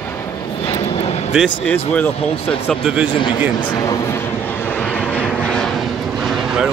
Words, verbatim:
This is where the Homestead subdivision begins.